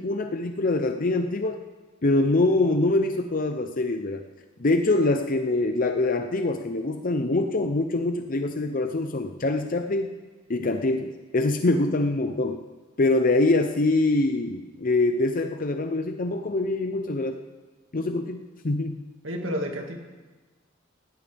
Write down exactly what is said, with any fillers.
una película de las bien antiguas, pero no, no me he visto todas las series, ¿verdad? De hecho, las que me, la, las antiguas que me gustan mucho, mucho, mucho, te digo así de corazón, son Charles Chaplin y Cantinflas. Esos sí me gustan un montón. Pero de ahí así, eh, de esa época de Rambo, yo sí tampoco me vi muchas, ¿verdad? No sé por qué. Oye, pero ¿de qué tipo?